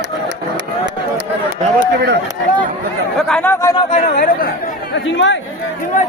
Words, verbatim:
काय नाव काय नाव काय नाव चिन्मय चिन्मय